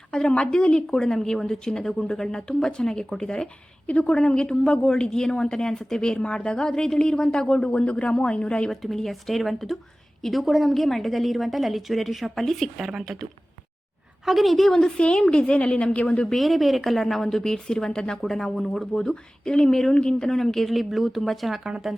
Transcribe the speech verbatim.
ಅದರ ಮಧ್ಯದಲ್ಲಿ ಕೂಡ ನಮಗೆ ಒಂದು ಚಿನ್ನದ ಗುಂಡುಗಳನ್ನ ತುಂಬ ಚೆನ್ನಾಗಿ ಕೊಟ್ಟಿದ್ದಾರೆ. ಇದು ಕೂಡ ನಮಗೆ ತುಂಬ ಗೋಲ್ಡ್ ಇದೆಯೇನೋ ಅಂತಲೇ ಅನಿಸುತ್ತೆ ವೇರ್ ಮಾಡಿದಾಗ. ಆದರೆ ಇದರಲ್ಲಿ ಇರುವಂಥ ಗೋಲ್ಡ್ ಒಂದು ಗ್ರಾಮು ಐನೂರ ಐವತ್ತು ಮಿಲಿ ಅಷ್ಟೇ ಇರುವಂಥದ್ದು. ಇದು ಕೂಡ ನಮಗೆ ಮಂಡ್ಯದಲ್ಲಿ ಇರುವಂಥ ಲಲಿತ್ ಜ್ಯುವೆಲರಿ ಶಾಪಲ್ಲಿ ಸಿಗ್ತಾ ಇರುವಂಥದ್ದು. ಹಾಗೆಯೇ ಇದೇ ಒಂದು ಸೇಮ್ ಡಿಸೈನಲ್ಲಿ ನಮಗೆ ಒಂದು ಬೇರೆ ಬೇರೆ ಕಲರ್ನ ಒಂದು ಬೀಡ್ಸ್ ಇರುವಂಥದ್ದನ್ನ ಕೂಡ ನಾವು ನೋಡ್ಬೋದು. ಇದರಲ್ಲಿ ಮೆರೂನ್ಗಿಂತನೂ ನಮಗೆ ಇದರಲ್ಲಿ ಬ್ಲೂ ತುಂಬ ಚೆನ್ನಾಗಿ ಕಾಣುತ್ತೆ